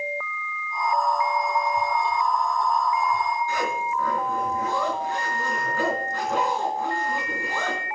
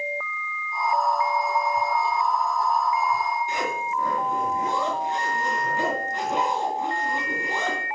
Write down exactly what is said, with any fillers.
(no speech)